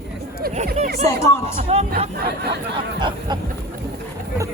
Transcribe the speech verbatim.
cinquante.